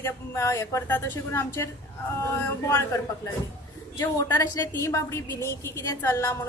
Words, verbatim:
हे करता तशें करून आमचेर बोवाळ करपाक लागले. जे वोटर आशिल्ले ती बाबडी भिली की कितें चल्लां म्हणून